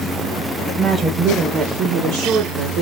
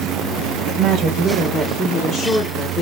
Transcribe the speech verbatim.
matter of little that he had assured her